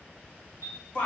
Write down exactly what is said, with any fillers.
(no speech)